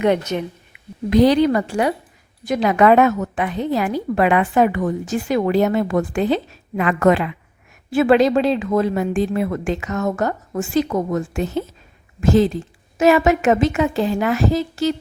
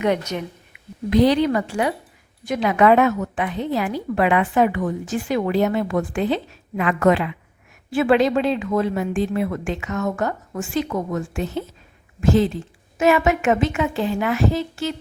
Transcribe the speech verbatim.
गर्जन। भेरी मतलब जो नगाड़ा होता है यानी बड़ा सा ढोल, जिसे ओडिया में बोलते हैं नागरा। जो बड़े बड़े ढोल मंदिर में हो, देखा होगा, उसी को बोलते हैं भेरी। तो यहाँ पर कवि का कहना है कि